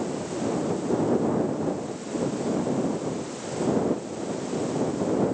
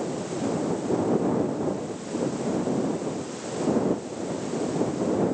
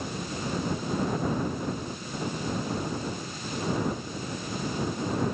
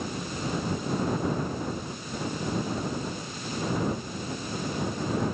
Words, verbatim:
(no speech)